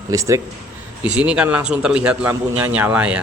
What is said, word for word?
listrik. Di sini kan langsung terlihat lampunya nyala ya.